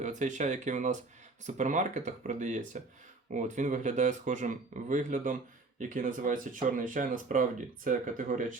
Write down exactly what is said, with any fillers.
Оцей чай, який у нас в супермаркетах продається, от, він виглядає схожим виглядом, який називається чорний чай. Насправді це категорія